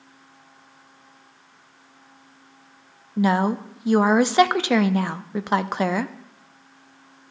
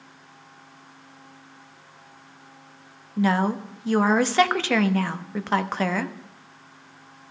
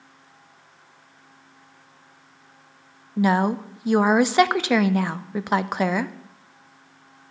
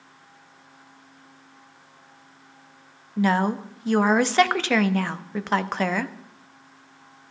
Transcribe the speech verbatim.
"No, you are his secretary now," replied Clara.